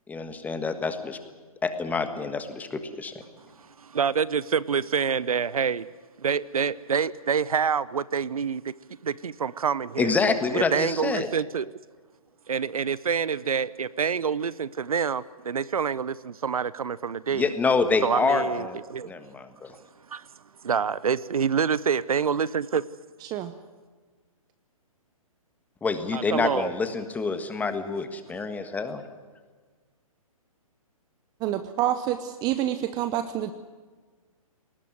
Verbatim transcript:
You understand? That that's what, in my opinion, that's what the scripture is saying. No, they're just simply saying that, hey, they they they, they have what they need to keep, to keep from coming here. Exactly what if I they just ain't said. Listen to, and, and it's saying is that if they ain't going to listen to them, then they sure ain't going to listen to somebody coming from the dead. Yeah, no, they so, are. I mean, it, never mind, bro. Nah, they, he literally said if they ain't going to listen to... Sure. Wait, you, they not going to listen to a, somebody who experienced hell? And the prophets, even if you come back from the